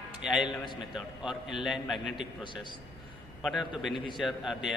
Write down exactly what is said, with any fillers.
A L M S method or inline magnetic process. What are the beneficiaries are there?